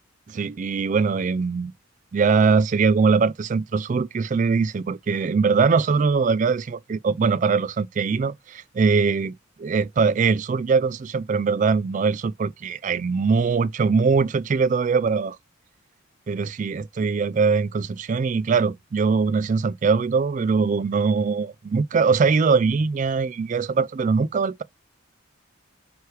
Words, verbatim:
Sí, y bueno, em, ya sería como la parte centro-sur que se le dice, porque en verdad nosotros acá decimos que, o, bueno, para los santiaguinos, eh, es, pa- es el sur ya Concepción, pero en verdad no es el sur porque hay mucho, mucho Chile todavía para abajo. Pero sí, estoy acá en Concepción y claro, yo nací en Santiago y todo, pero no, nunca, o sea, he ido a Viña y a esa parte, pero nunca a Valparaíso.